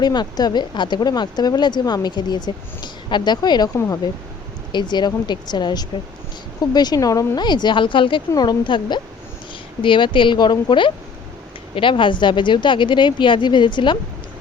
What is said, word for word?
মাখতে হবে, হাতে করে মাখতে হবে বলে আজকে মা মেখে দিয়েছে। আর দেখো এরকম হবে, এই যে এরকম টেক্সচার আসবে, খুব বেশি নরম না, এই যে হালকা হালকা একটু নরম থাকবে। দিয়ে এবার তেল গরম করে এটা ভাজতে হবে। যেহেতু আগের দিন আমি পেঁয়াজি ভেজেছিলাম